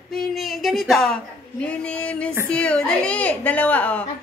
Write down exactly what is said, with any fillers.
Mini, ganito oh. Mini, miss you. Dali, dalawa oh.